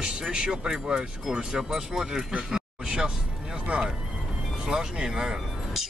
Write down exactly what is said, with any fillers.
Еще прибавить скорость, а посмотришь, как сейчас, не знаю, сложнее, наверное.